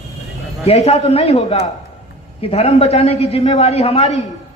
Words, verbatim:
कि ऐसा तो नहीं होगा कि धर्म बचाने की जिम्मेवारी हमारी